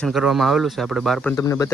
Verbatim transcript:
કરવામાં આવેલું છે. આપણે બહાર પણ તમને બતાવી